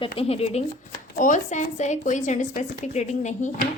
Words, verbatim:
करते हैं reading. All science है, कोई जेंडर स्पेसिफिक रीडिंग नहीं है।